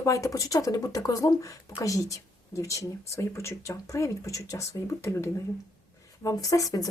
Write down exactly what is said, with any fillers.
маєте почуття, то не будьте козлом, покажіть дівчині свої почуття. Проявіть почуття свої, будьте людиною. Вам все світ